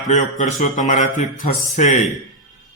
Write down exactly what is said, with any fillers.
પ્રયોગ કરશો તમારાથી થશે।